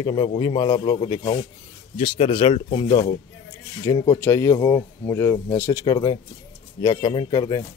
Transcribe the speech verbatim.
कि मैं वही माल आप लोगों को दिखाऊं जिसका रिज़ल्ट उम्दा हो। जिनको चाहिए हो मुझे मैसेज कर दें या कमेंट कर दें,